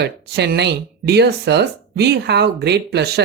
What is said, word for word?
Chennai. Dear sirs, we have great pleasure